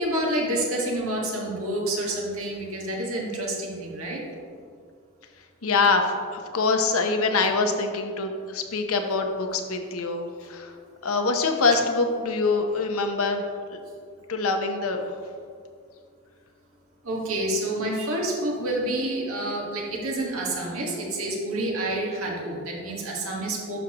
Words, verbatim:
about like discussing about some books or something because that is an interesting thing, right? Yeah, of of course. uh, Even I was thinking to speak about books with you. Uh, what's your first book? Do you remember to loving the? Okay, so my first book will be uh, like it is in Assamese. It says Puri Air Hadu. That means Assamese folk